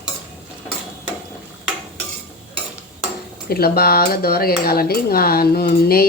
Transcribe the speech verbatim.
ఇట్లా బాగా దోరగా వేయాలండి. నెయ్యి